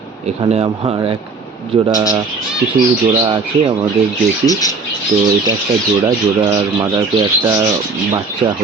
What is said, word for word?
এখানে আমার এক জোড়া কিছু জোড়া আছে আমাদের দেশি, তো এটা একটা জোড়া, জোড়ার মাদার পেয়ারটা বাচ্চা